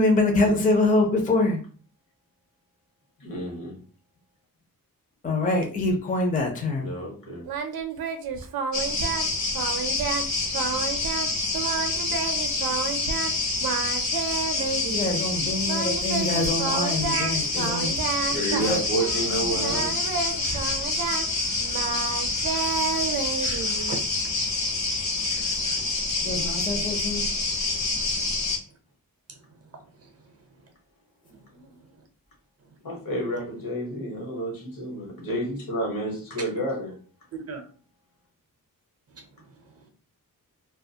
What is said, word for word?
Have you been to Cabot Civil Hill before? Mm-hmm. All right, he coined that term. No, okay. London Bridge is falling down, falling down, falling down. The London Bridge is falling down. My fair lady. You guys don't do anything. You guys don't falling down, falling down. London Bridge is falling down. My fair lady. Does not that fourteen? My favorite rapper, Jay-Z. I don't know what you talking about. Jay-Z still out Madison Square Garden. Yeah.